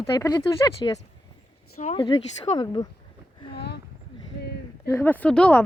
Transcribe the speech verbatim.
Tutaj pewnie tu rzeczy jest. Co? To tu jakiś schowek był. No. To chyba stodoła.